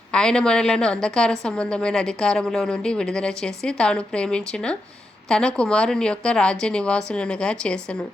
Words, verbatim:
ఆయన మనలను అంధకార సంబంధమైన అధికారంలో నుండి విడుదల చేసి తాను ప్రేమించిన తన కుమారుని యొక్క రాజ్య నివాసులనుగా చేసెను.